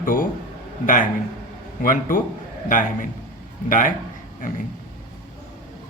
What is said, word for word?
two diamine, one two diamine, diamine.